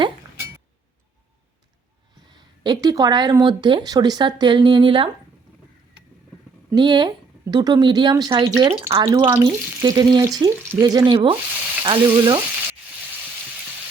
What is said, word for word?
একটি কড়াইয়ের মধ্যে সরিষার তেল নিয়ে নিলাম। নিয়ে দুটো মিডিয়াম সাইজের আলু আমি কেটে নিয়েছি, ভেজে নেব আলুগুলো।